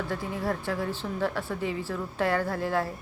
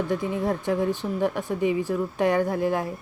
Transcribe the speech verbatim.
पद्धतीने घरच्या घरी सुंदर असं देवीचं रूप तयार झालेलं आहे।